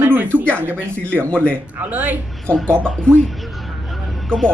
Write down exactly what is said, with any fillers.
ดูทุกอย่างจะเป็นสีเหลืองหมดเลยเอาเลยของก๊อฟอ่ะอุ้ยก็บอก